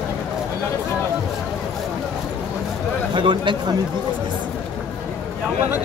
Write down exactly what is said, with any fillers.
Hagawin ng kamigi.